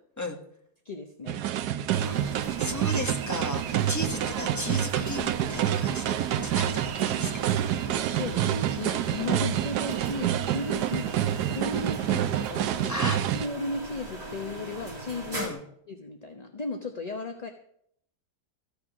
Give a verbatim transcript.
うん。好きですね。そうですか。チーズってのはチーズクリームみたいな感じで作ってるんですか？あチーズっていうよりはチーズチーズみたいな。でもちょっと柔らかい。